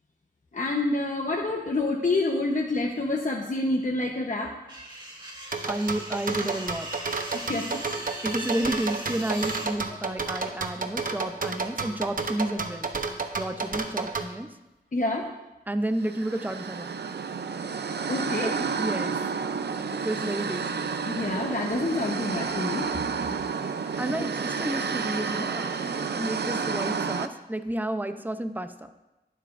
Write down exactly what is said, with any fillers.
And uh, what about roti rolled with leftover sabzi and eaten like a wrap? I I do that a lot. Yeah. It is really tasty, and I use I, I add, you know, chopped onions and chopped chilies as well. Raw chilies, chopped onions, Yeah. and then little bit of chaat masala. Okay. Yes, so it's very tasty. Yeah, that doesn't sound too bad to me. And my sister used to do it, you know, make this white sauce. Like we have a white sauce in pasta.